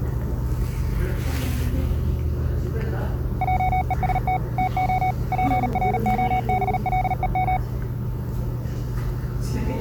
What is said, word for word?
(no speech)